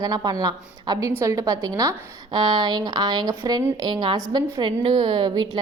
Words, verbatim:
எதனா பண்ணலாம் அப்படின்னு சொல்லிட்டு பார்த்தீங்கன்னா எங்கள் எங்கள் ஃப்ரெண்ட் எங்கள் ஹஸ்பண்ட் ஃப்ரெண்டு வீட்டில்